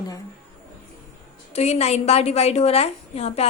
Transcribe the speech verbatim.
तो ये नाइन बार डिवाइड हो रहा है, यहाँ पे